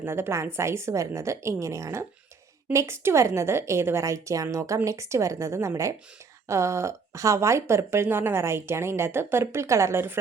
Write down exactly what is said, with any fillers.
വരുന്നത് plant size വരുന്നത് ഇങ്ങനെയാണ്. നെക്സ്റ്റ് വരുന്നത് ഏത് വെറൈറ്റി ആണെന്ന് നോക്കാം. നെക്സ്റ്റ് വരുന്നത് നമ്മുടെ ഹവായ് പെർപ്പിൾ എന്ന് പറഞ്ഞ വെറൈറ്റിയാണ്. ഇതിൻ്റെ അകത്ത് പെർപ്പിൾ കളറിലൊരു